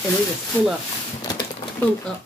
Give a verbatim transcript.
And it is full up. Full up.